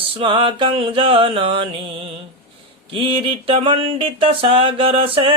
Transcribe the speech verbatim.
अस्माकं जननी किरीटमण्डित सागर से